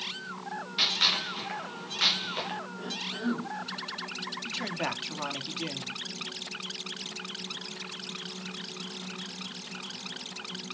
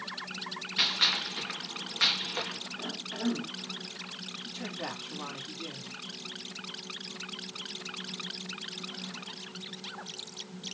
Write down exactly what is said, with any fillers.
Turn back to run it again.